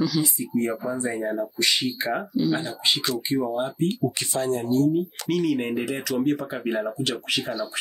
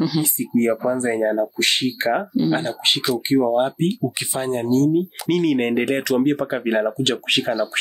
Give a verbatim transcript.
Mm-hmm. Siku ya kwanza yenye anakushika, mm-hmm. anakushika ukiwa wapi, ukifanya nini, nini inaendelea, tuambie paka vile anakuja kushika na